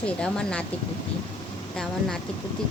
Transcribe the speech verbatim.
এটা আমার নাতিপুতি, তা আমার নাতিপুতি